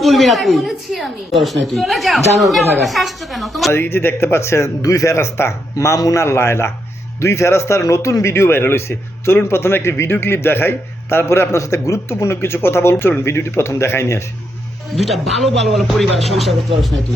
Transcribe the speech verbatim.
তুলবি না তুই এই যে দেখতে পাচ্ছেন দুই ফেরেশতা মামুন আর লায়লা, দুই ফেরেশতার নতুন ভিডিও ভাইরাল হয়েছে। চলুন প্রথমে একটি ভিডিও ক্লিপ দেখাই, তারপরে আপনার সাথে গুরুত্বপূর্ণ কিছু কথা বলব। চলুন ভিডিওটি প্রথম দেখাই নিয়ে আসি। দুইটা ভালো ভালো ভালো পরিবার সংসার করতে পারছ না তুই।